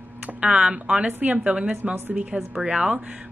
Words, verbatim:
Um, honestly, I'm filming this mostly because Brielle